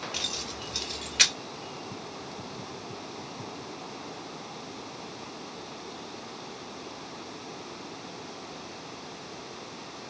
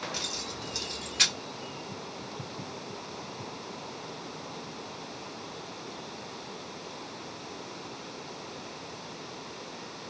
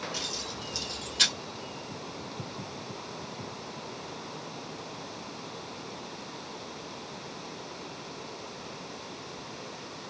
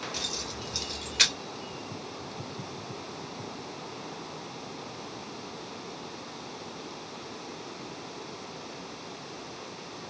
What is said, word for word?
(no speech)